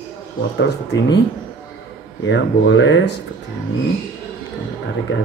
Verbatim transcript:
Botol seperti ini ya, boleh seperti ini, tarik